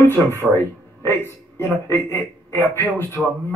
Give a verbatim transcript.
gluten free. It's, you know, it, it, it appeals to a